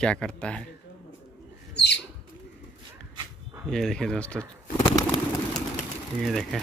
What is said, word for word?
क्या करता है। ये देखिए दोस्तों, ये देखें